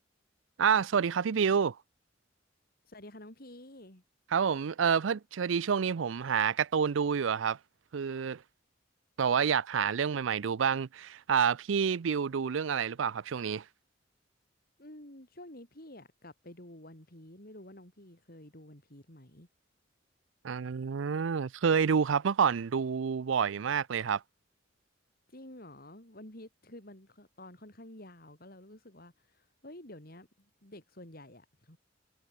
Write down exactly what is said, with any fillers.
อ่าสวัสดีครับพี่บิวสวัสดีค่ะน้องพีครับผมเออเพื่อพอดีช่วงนี้ผมหาการ์ตูนดูอยู่อะครับคือแบบว่าอยากหาเรื่องใหม่ๆดูบ้างอ่าพี่บิวดูเรื่องอะไรหรือเปล่าครับช่วงนี้อืมช่วงนี้พี่อ่ะกลับไปดูวันพีซไม่รู้ว่าน้องพี่เคยดูวันพีซไหมอ่าเคยดูครับเมื่อก่อนดูบ่อยมากเลยครับจริงเหรอวันพีซคือมันตอนค่อนข้างยาวก็เรารู้สึกว่าเฮ้ยเดี๋ยวเนี้ยเด็กส่วนใหญ่อ่ะ